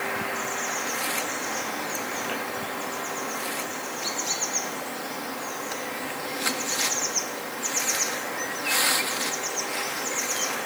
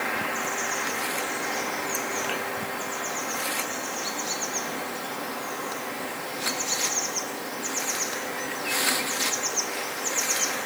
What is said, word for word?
(no speech)